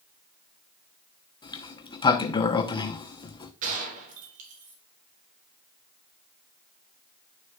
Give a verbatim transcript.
Pocket door opening.